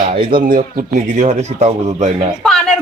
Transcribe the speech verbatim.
এই জন্য কুটনিগিরি হরে সেটাও বোঝা যায় না।